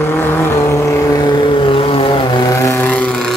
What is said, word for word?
(no speech)